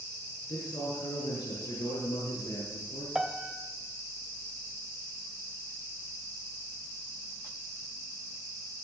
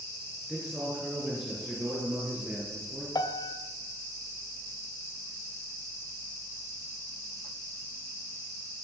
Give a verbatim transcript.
Dick saw Colonel Winchester going among his men before